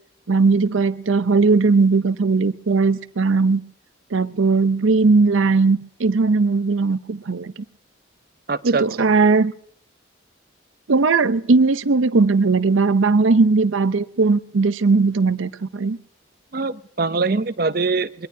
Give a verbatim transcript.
বা আমি যদি কয়েকটা হলিউডের মুভির কথা বলি, ফরেস্ট গাম্প, তারপর গ্রিন লাইন, এই ধরনের মুভিগুলো আমার খুব ভালো লাগে। এই আচ্ছা তো। আচ্ছা। আর তোমার ইংলিশ মুভি কোনটা ভালো লাগে, বা বাংলা হিন্দি বাদে কোন দেশের মুভি তোমার দেখা হয়? আহ, বাংলা হিন্দি বাদে যে